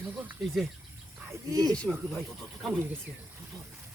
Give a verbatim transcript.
এই যে ভাই দেশি মাকে ভাই কামড়ে গেছে